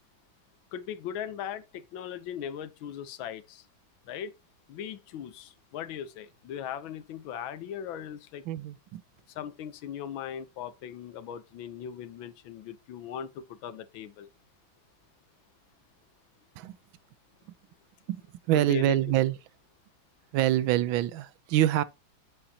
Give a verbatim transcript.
Could be good and bad. Technology never chooses sides, right? We choose. What do you say? Do you have anything to add here, or else like Mhm. some things in your mind popping about any new invention that you want to put on the table? Could Well, be well, anything. well, well, well, well. You have